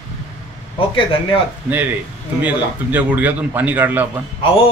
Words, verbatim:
Okay, धन्यवाद. नाही रे, तुम्ही तुमच्या गुडघ्यातून पाणी काढलं आपण. अहो